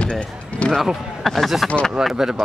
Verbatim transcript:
bit. No, I just felt like a bit about